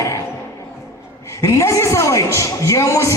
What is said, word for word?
እነዚህ ሰዎች የሙሴ